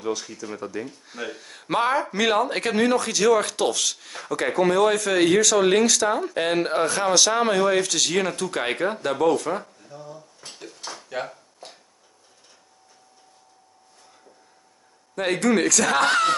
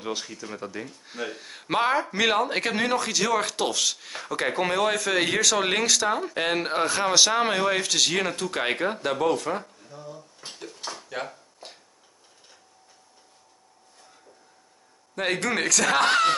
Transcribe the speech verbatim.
wil schieten met dat ding. Nee. Maar Milan, ik heb nu nog iets heel erg tofs. Oké, okay, kom heel even hier zo links staan. En uh, gaan we samen heel eventjes hier naartoe kijken. Daarboven. Ja. Nee, ik doe niks.